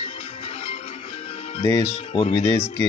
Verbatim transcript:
देश और विदेश के